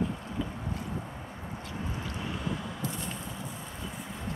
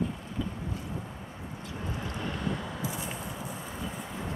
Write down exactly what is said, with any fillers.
(no speech)